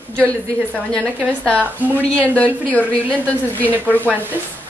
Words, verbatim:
Yo les dije esta mañana que me estaba muriendo del frío horrible, entonces vine por guantes.